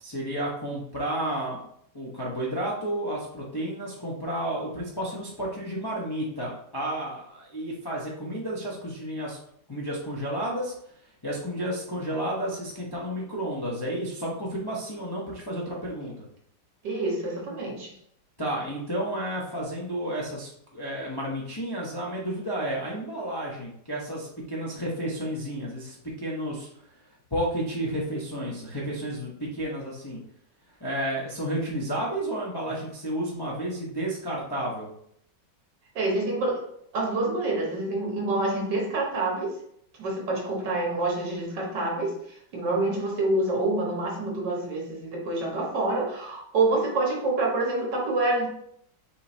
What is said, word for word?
seria comprar o carboidrato, as proteínas, comprar o principal sendo os potinhos de marmita a, e fazer comida, deixar as cozinhas, comidas congeladas e as comidas congeladas esquentar no micro-ondas. É isso? Só me confirma sim ou não para te fazer outra pergunta. Isso, exatamente. Tá, então é, fazendo essas é, marmitinhas, a minha dúvida é a embalagem, que é essas pequenas refeiçõezinhas, esses pequenos pocket refeições, refeições pequenas assim, é, são reutilizáveis ou é uma embalagem que você usa uma vez e descartável? É, existem as duas maneiras. Existem embalagens descartáveis, que você pode comprar em lojas de descartáveis, e normalmente você usa uma, no máximo duas vezes e depois joga fora. Ou você pode comprar, por exemplo, Tupperware